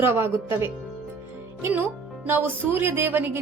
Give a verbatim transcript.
ದೂರವಾಗುತ್ತವೆ. ಇನ್ನು ನಾವು ಸೂರ್ಯ ದೇವನಿಗೆ